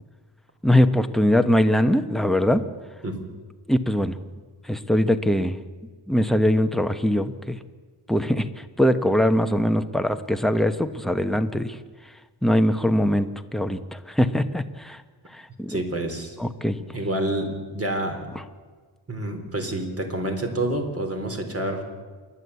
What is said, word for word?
no hay oportunidad, no hay lana, la verdad. Uh-huh. Y pues bueno, este, ahorita que me salió ahí un trabajillo que pude, pude cobrar más o menos para que salga esto, pues adelante, dije. No hay mejor momento que ahorita. Sí, pues. Ok. Igual ya, pues si te convence todo, podemos echar